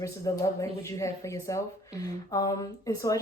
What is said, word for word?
versus the love language you have for yourself. Mm-hmm. Um, and so I